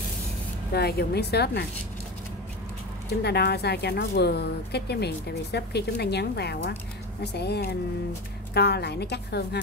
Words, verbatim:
Rồi dùng miếng xốp nè, chúng ta đo sao cho nó vừa khít cái miệng, tại vì xốp khi chúng ta nhấn vào á nó sẽ co lại, nó chắc hơn ha.